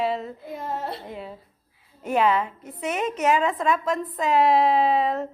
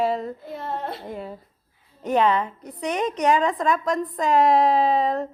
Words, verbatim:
Yeah. Yeah. Yeah. See, Kiara's Rapunzel.